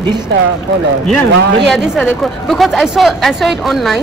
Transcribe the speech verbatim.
This is the color. Yeah, wow. Yeah, these are the color because I saw I saw it online.